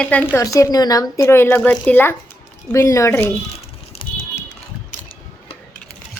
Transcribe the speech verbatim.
ತಂದು ತೋರಿಸಿರಿ, ನೀವು ನಂಬ್ತಿರೋ ಇಲ್ಲೋ ಗೊತ್ತಿಲ್ಲ. ಬಿಲ್ ನೋಡ್ರಿ.